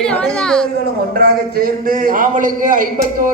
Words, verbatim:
அனைவர்களும் ஒன்றாக சேர்ந்து நாமளுக்கு ஐம்பத்தோரு